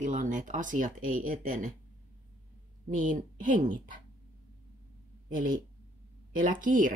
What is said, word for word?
tilanne, että asiat ei etene, niin hengitä. Eli elä kiire.